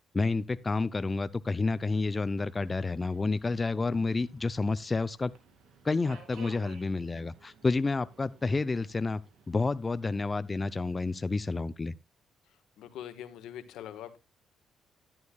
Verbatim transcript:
मैं इन पे काम करूँगा तो कहीं न कहीं ये जो अंदर का डर है ना, वो निकल जाएगा और मेरी जो समस्या है उसका कई हद तक मुझे हल भी मिल जाएगा। तो जी मैं आपका तहे दिल से ना बहुत-बहुत धन्यवाद देना चाहूँगा इन सभी सलाहों के लिए। बिल्कुल, देखिए मुझे भी अच्छा लगा।